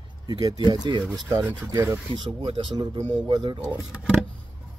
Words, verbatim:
You get the idea. We're starting to get a piece of wood that's a little bit more weathered off.